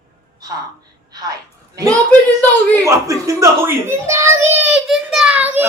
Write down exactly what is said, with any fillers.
हाँ हाय। माफी जिंदा होगी, माफी जिंदा होगी, जिंदा होगी, जिंदा होगी।